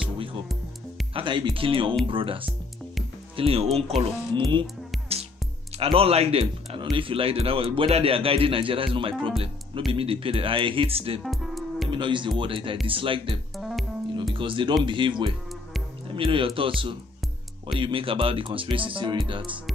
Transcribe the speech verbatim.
to wake up. How can you be killing your own brothers? Killing your own color? Mumu. I don't like them. I don't know if you like them. Whether they are guiding Nigeria is not my problem. Not be me they pay them. I hate them. Let me not use the word that I dislike them. You know, because they don't behave well. Let me know your thoughts. So, what do you make about the conspiracy theory that